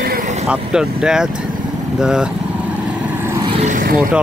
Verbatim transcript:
After that, the motor